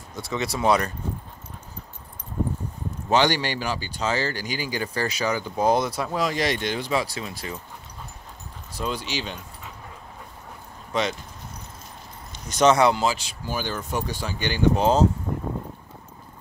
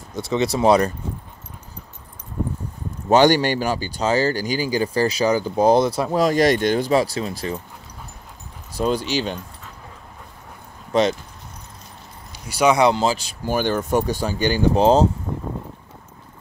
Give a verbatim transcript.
Let's go get some water. Wiley may not be tired, and he didn't get a fair shot at the ball all the time. Well, yeah, he did. It was about two and two. So it was even. But he saw how much more they were focused on getting the ball.